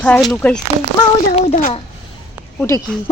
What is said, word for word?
কোথায় লুকাইছে? মা ওইটা ওইটা ওটা কি?